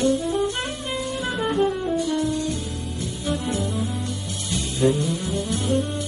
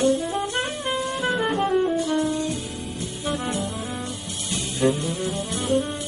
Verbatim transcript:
(no speech)